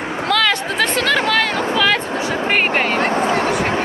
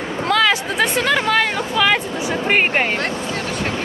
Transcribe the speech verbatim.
Маш, ну це все нормально, ну хватит уже, прыгаем.